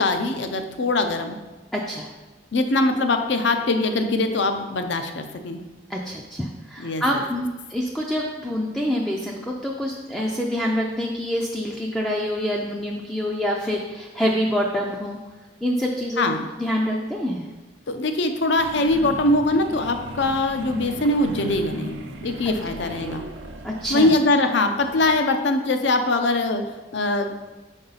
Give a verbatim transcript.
ही अगर थोड़ा गर्म। अच्छा, जितना मतलब आपके हाथ पे भी अगर गिरे तो आप बर्दाश्त कर सकें। अच्छा अच्छा, yes, आप इसको जब भूनते हैं बेसन को तो कुछ ऐसे ध्यान रखते हैं कि ये स्टील की कढ़ाई हो या एल्युमिनियम की हो या फिर हैवी बॉटम हो, इन सब चीज़ों हाँ ध्यान रखते हैं? तो देखिए थोड़ा हैवी बॉटम होगा ना तो आपका जो बेसन है वो जलेगा नहीं, एक ये फायदा रहेगा। अच्छा, वहीं अगर हाँ पतला है बर्तन, जैसे आप अगर